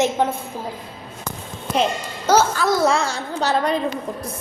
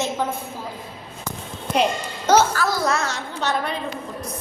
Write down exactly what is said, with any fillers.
কোনো ক্ষতি হয়। হ্যাঁ, তো আল্লাহ বারবার এরকম করতেছে।